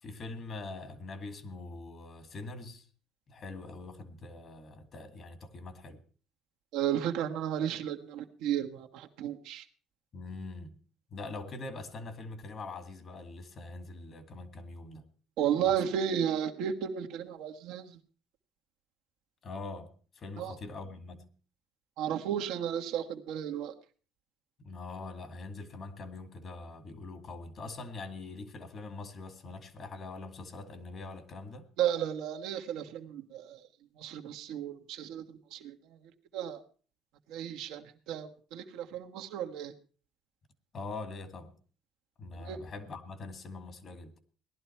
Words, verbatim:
في فيلم آه، أجنبي اسمه سينرز، حلو أوي، واخد آه، تق- يعني تقييمات حلوة. آه، الفكرة إن أنا ماليش في الأجنبي كتير، ما بحبوش. مم. لا لو كده يبقى استنى فيلم كريم عبد العزيز بقى اللي لسه هينزل كمان كام يوم ده. والله في آه، في فيلم الكريم عبد العزيز هينزل. اه فيلم آه، خطير أوي عامة. معرفوش، أنا لسه واخد بالي دلوقتي. اه لا هينزل كمان كام يوم كده، بيقولوا قوي. انت اصلا يعني ليك في الافلام المصري بس، مالكش في اي حاجه ولا مسلسلات اجنبيه ولا الكلام ده؟ لا لا لا، ليا في الأفلام المصري بس والمسلسلات المصرية، إنما غير كده ما تلاقيش. يعني أنت أنت ليك في الأفلام المصري ولا إيه؟ اه ليا طبعا. طب انا إيه؟ بحب عامه السينما المصريه جدا.